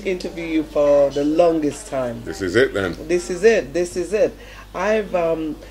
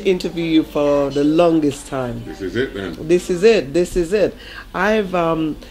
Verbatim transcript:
Interview you for the longest time. This is it then. This is it. This is it. I've um